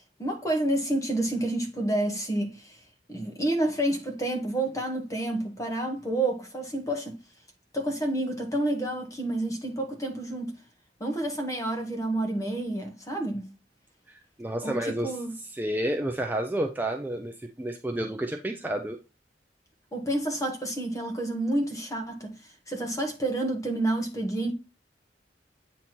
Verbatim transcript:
Uma coisa nesse sentido, assim, que a gente pudesse ir na frente pro tempo, voltar no tempo, parar um pouco, falar assim, poxa, tô com esse amigo, tá tão legal aqui, mas a gente tem pouco tempo junto. Vamos fazer essa meia hora virar uma hora e meia, sabe? Nossa, Ou mas tipo, você, você arrasou, tá? No- Nesse, nesse poder eu nunca tinha pensado. ou pensa só, tipo assim, aquela coisa muito chata, que você tá só esperando terminar o expediente